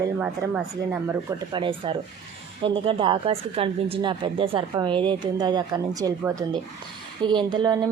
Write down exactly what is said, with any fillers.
వాళ్ళు మాత్రం అసలే నమ్మరు, కొట్టి పడేస్తారు. ఎందుకంటే ఆకాష్కి కనిపించిన పెద్ద సర్పం ఏదైతే ఉందో అది అక్కడి నుంచి వెళ్ళిపోతుంది. ఇక ఇంతలోనే